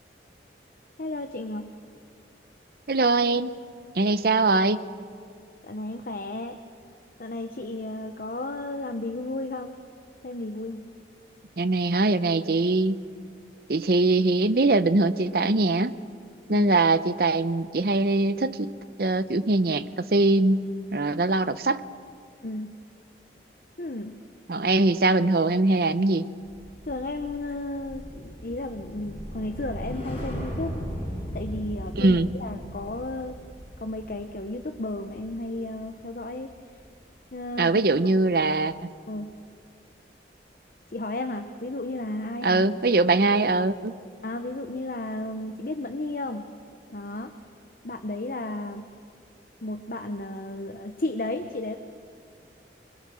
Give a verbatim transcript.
Hello chị Ngọc, Hello em, dạo này sao rồi? dạo này em khỏe. Dạo này chị ờ, có làm gì vui vui không? Xem gì vui. Dạo này hả? Dạo này chị chị thì thì em biết là bình thường chị tại ở nhà á, nên là chị toàn chị hay thích ờ, kiểu nghe nhạc, coi phim, rồi lâu lâu đọc sách. Ừ. Hmm. Còn em thì sao, bình thường em hay làm cái gì? Thường em ờ, ý là ừ, hồi ngày xưa là em hay xem YouTube, tại vì ở trên đấy Ừ, là có có mấy cái kiểu YouTuber mà em hay ờ, theo dõi. ấy. Ờ, à, ví dụ như là ờ, chị hỏi em à? Ví dụ như là ai hả? ừ ví dụ bạn ai ừ À, ví dụ như là chị biết Mẫn Nhi không? Đó, bạn đấy là một bạn ờ, chị đấy, chị đấy